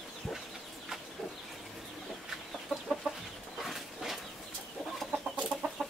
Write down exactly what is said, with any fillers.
(no speech)